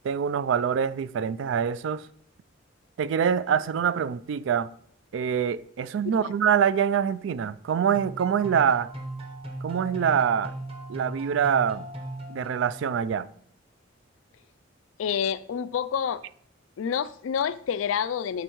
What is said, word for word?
tengo unos valores diferentes a esos. Te quieres hacer una preguntita. Eh, ¿eso es Dime. normal allá en Argentina? ¿Cómo es, cómo es la, cómo es la, la vibra de relación allá? Eh, un poco, no, no este grado de